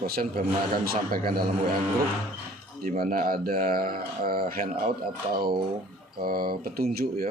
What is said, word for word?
Dosen kami sampaikan dalam W A Group, di mana ada uh, handout atau uh, petunjuk ya